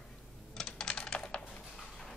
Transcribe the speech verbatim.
(no speech)